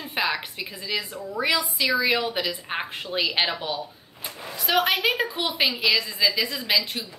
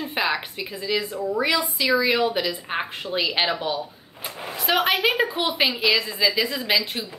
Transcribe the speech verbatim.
facts because it is real cereal that is actually edible. So I think the cool thing is, is that this is meant to